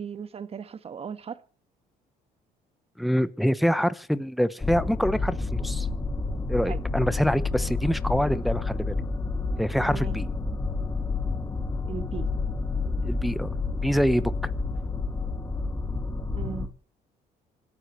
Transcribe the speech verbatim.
مثلًا تاني حرف أو أول حرف؟ مم، هي فيها حرف ال... فيها ممكن اقول لك حرف في النص. ايه حلو. رايك؟ انا بسهل عليكي، بس دي مش قواعد اللعبه، خلي بالك. هي فيها حرف تمام. البي. البي. البي اه بي زي بوك. إمم.